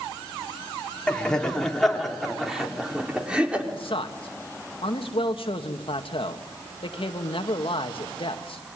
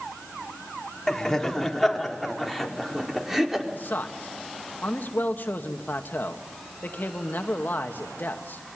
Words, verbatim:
Besides, on this well-chosen plateau, the cable never lies at depths